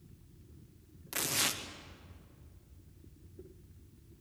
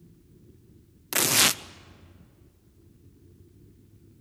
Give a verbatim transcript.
(no speech)